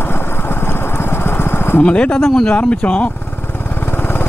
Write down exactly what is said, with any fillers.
நம்ம லேட்டாக தான் கொஞ்சம் ஆரம்பித்தோம்.